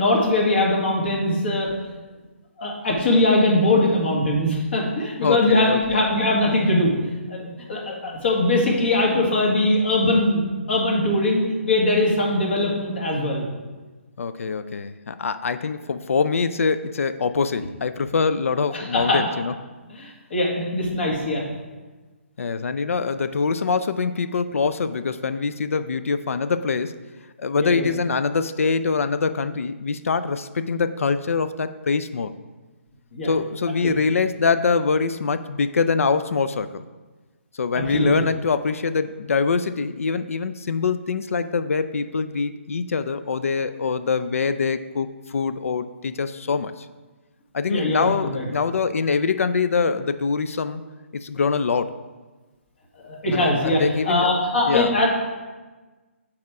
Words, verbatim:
north where we have the mountains. Uh, uh, actually, I get bored in the mountains because you Okay, have, you okay. have you have nothing to do. Uh, uh, so basically, I prefer the urban urban touring where there is some development as well. Okay, okay. I, I think for, for me it's a it's a opposite. I prefer a lot of mountains, you know. Yeah, it's nice. Yeah. Yes, and you know the tourism also bring people closer because when we see the beauty of another place, uh, whether it is in Yes. another state or another country, we start respecting the culture of that place more. Yeah. So so we Absolutely. realize that the world is much bigger than our small circle. So when we learn and Absolutely. to appreciate the diversity, even even simple things like the way people greet each other or they or the way they cook food or teach us so much. I Yeah. think You're now absolutely now right. the in every country the the tourism it's grown a lot It and has. and they Yeah. giving Uh, uh, yeah. in, at,